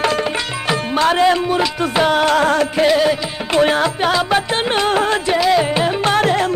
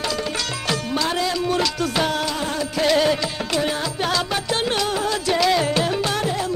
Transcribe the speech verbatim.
मारे मुर्तज़ा खे पोयां पिया बदन जे